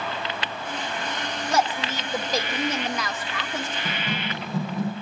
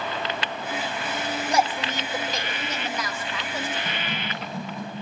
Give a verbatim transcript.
Let's leave the bacon in the mousetrap and